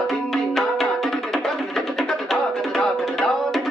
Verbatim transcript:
(no speech)